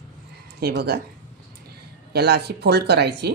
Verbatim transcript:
हे बघा, याला अशी फोल्ड करायची